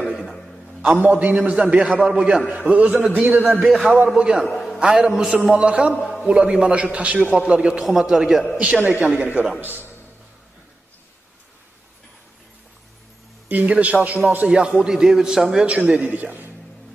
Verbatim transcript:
Ammo dinimizdan bexabar bo'lgan va o'zini dinidan bexabar bo'lgan ayrim musulmonlar ham ularning mana shu tashviqotlarga, tuhmatlarga ishonayotganligini ko'ramiz. Ingliz sharqshunosi Yahudi David Samuel shunday deydi ekan.